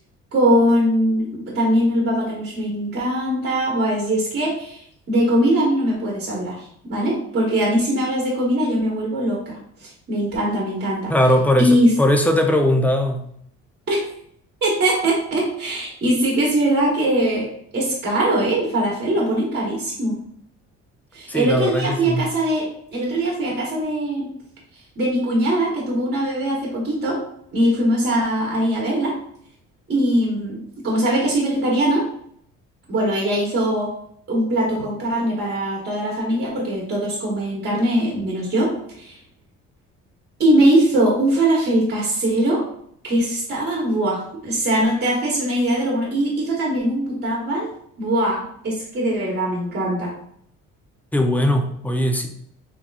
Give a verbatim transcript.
con también el baba ganoush me encanta. Buah, y es que de comida a mí no me puedes hablar, ¿vale? Porque a mí si me hablas de comida yo me vuelvo loca. Me encanta, me encanta. Claro, por eso, Y, por eso te he preguntado. y sí que es verdad que es caro, ¿eh? El falafel lo ponen carísimo. Sí, El la otro verdad día que fui a sí. casa de, el otro día fui a casa de, de mi cuñada, que tuvo una bebé hace poquito, y fuimos a, ahí a verla. Y mm, como sabe que soy vegetariana, bueno, ella hizo un plato con carne para toda la familia, porque todos comen carne menos yo. Y me hizo un falafel casero que estaba, buah, o sea, no te haces una idea de lo bueno. Y hizo también un mutabal, buah, es que de verdad me encanta. Qué bueno. Oye, sí.